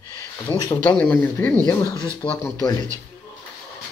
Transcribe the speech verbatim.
Потому что в данный момент времени я нахожусь в платном туалете.